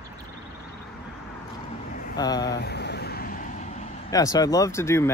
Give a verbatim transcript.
Uh, yeah, so I'd love to do